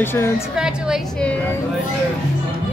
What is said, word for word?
Congratulations. Congratulations.